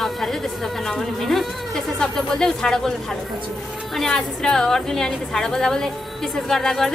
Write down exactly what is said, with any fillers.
अप्ठ्यारो त्यस्तो शब्द नबोल्नु हैन त्यस्तो शब्द बोल्दै छाडा बोल्न थालेको छु अनि आशिष र अर्जुनले अनि त्यो छाडा बोल्दा बोल्दै विशेष गर्दा गर्दै